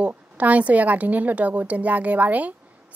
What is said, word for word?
တိုင်းဆိုရကဒီနေ့လွှတ်တော်ကိုတင်ပြခဲ့ပါတယ်